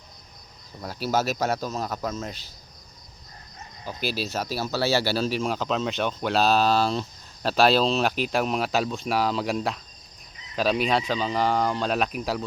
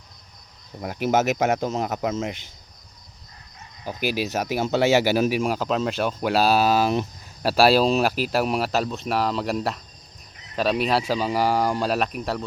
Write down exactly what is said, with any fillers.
So malaking bagay pala to mga ka-farmers. Okay din sa ating ampalaya, ganun din mga ka-farmers. Oh, walang na tayong nakitang mga talbos na maganda. Karamihan sa mga malalaking talbos